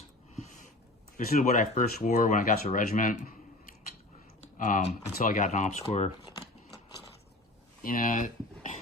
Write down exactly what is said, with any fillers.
This is what I first wore when I got to regiment, um, until I got an ops corps. You know,